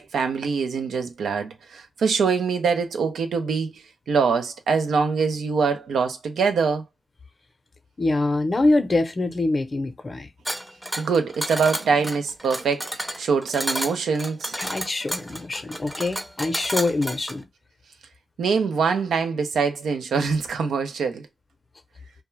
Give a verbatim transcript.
family isn't just blood, for showing me that it's okay to be lost as long as you are lost together. Yeah, now you're definitely making me cry. Good, it's about time Miss Perfect showed some emotions. I show emotion, okay? I show emotion. Name one time besides the insurance commercial.